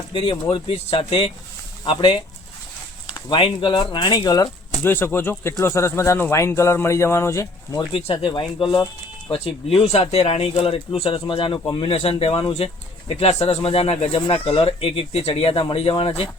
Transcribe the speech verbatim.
કરીએ મોરપીસ સાથે આપણે વાઇન કલર, રાણી કલર જોઈ શકો છો કેટલો સરસ મજાનો વાઇન કલર મળી જવાનો છે. મોરપીસ સાથે વાઇન કલર, પછી બ્લુ સાથે રાણી કલર, એટલું સરસ મજાનું કોમ્બિનેશન રહેવાનું છે. કેટલા સરસ મજાના ગજબના કલર એક એકથી ચડિયાતા મળી જવાના છે.